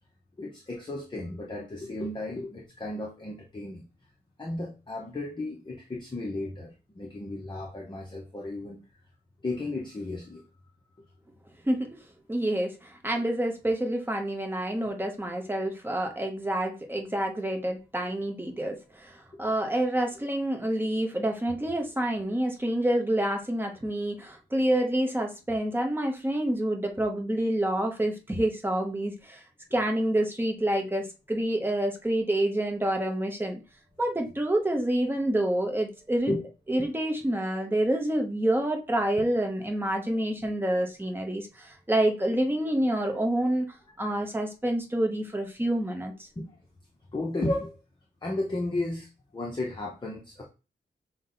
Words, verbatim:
It's exhausting, but at the same time, it's kind of entertaining. And the absurdity, it hits me later, making me laugh at myself for even taking it seriously. Yes, and it's especially funny when I notice myself uh, exag- exaggerated tiny details. Uh, a rustling leaf, definitely a sign, a stranger glancing at me, clearly suspense, and my friends would probably laugh if they saw me scanning the street like a scree- uh, street agent or a mission. But the truth is, even though it's irri- irritational, there is a weird trial and imagination the sceneries, like living in your own uh, suspense story for a few minutes. Totally. And the thing is, once it happens,